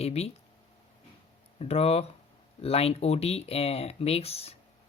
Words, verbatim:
A B. Draw line O D uh, makes